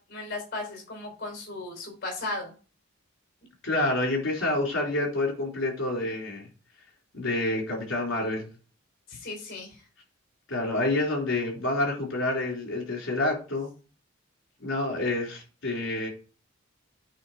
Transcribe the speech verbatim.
en las paces como con su, su pasado. Claro, y empieza a usar ya el poder completo de, de Capitán Marvel. Sí, sí. Claro, ahí es donde van a recuperar el, el tercer acto, ¿no? Este,